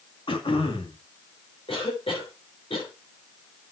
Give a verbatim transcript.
(no speech)